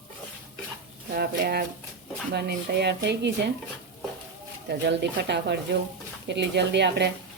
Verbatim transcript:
તો આપણે આ બનીને તૈયાર થઈ ગઈ છે. તો જલ્દી ફટાફટ જો કેટલી જલ્દી આપણે